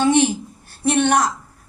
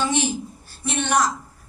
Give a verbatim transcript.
Nghi nhìn lại